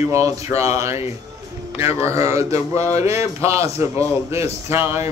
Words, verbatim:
You all try. Never heard the word impossible this time.